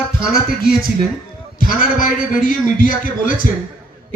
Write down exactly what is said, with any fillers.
থানাতে গিয়েছিলেন, থানার বাইরে বেরিয়ে মিডিয়াকে বলেছেন